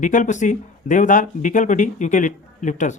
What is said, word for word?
विकल्प सी देवदार, विकल्प डी यूकेलिप्टस।